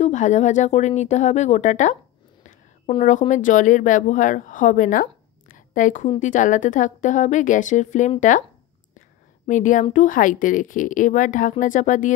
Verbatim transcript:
একটু ভাজা ভাজা করে নিতে হবে গোটাটা, কোনো রকমের জলের ব্যবহার হবে না, তাই খুন্তি চালাতে থাকতে হবে গ্যাসের ফ্লেমটা মিডিয়াম টু হাইতে রেখে। এবার ঢাকনা চাপা দিয়ে